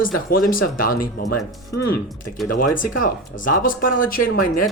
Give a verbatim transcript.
знаходимося в даний момент. Хм, таки доволі цікаво. Запуск паралельчейн майнету